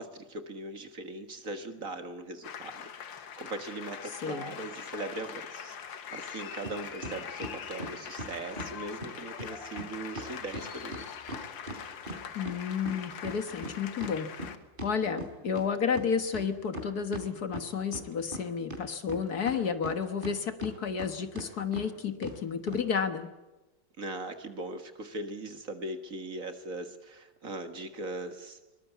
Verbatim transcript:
Mostre que opiniões diferentes ajudaram no resultado. Compartilhe metas Sei. claras e celebre avanços. Assim, cada um percebe o seu papel no sucesso, mesmo que não tenha sido sua ideia escolhida. Hum, interessante, muito bom. Olha, eu agradeço aí por todas as informações que você me passou, né? E agora eu vou ver se aplico aí as dicas com a minha equipe aqui. Muito obrigada. Ah, que bom, eu fico feliz de saber que essas ah, dicas